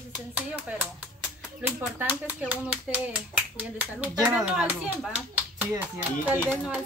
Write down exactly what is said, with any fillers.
Es sencillo, pero lo importante es que uno esté bien de salud. Tal vez no al cien, ¿va? Sí, es cierto. Tal vez no al